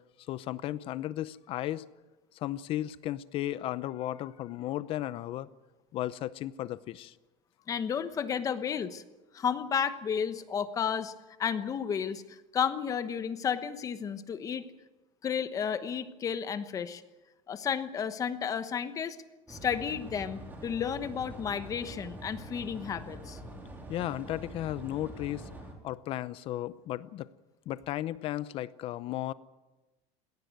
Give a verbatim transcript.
So sometimes under this ice, some seals can stay underwater for more than an hour while searching for the fish. And don't forget the whales. Humpback whales, orcas, and blue whales come here during certain seasons to eat, krill, uh, eat, kill, and fish. Uh, sun, uh, sun, uh, scientists studied them to learn about migration and feeding habits. Yeah, Antarctica has no trees or plants, so but the but tiny plants like uh, moss